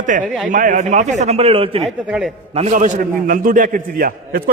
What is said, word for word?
ನಿಮ್ಮ officer number ಹೇಳು ಹೇಳ್ತೀನಿ. ನನಗೆ ಅವಶ್ಯಕ. ನನ್ ದುಡ್ಡು ಯಾಕೆ ಇಡ್ತಿದ್ಯಾ?